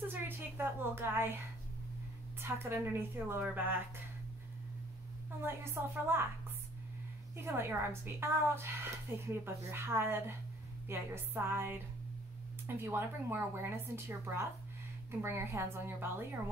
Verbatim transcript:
This is where you take that little guy, tuck it underneath your lower back, and let yourself relax. You can let your arms be out, they can be above your head, be at your side. If you want to bring more awareness into your breath, you can bring your hands on your belly or